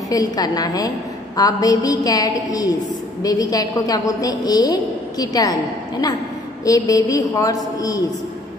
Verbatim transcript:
Fill करना है। A baby cat is, baby cat को क्या बोलते हैं? ए किटन, है ना। ए बेबी हॉर्स इज,